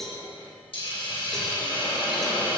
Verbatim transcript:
(no speech)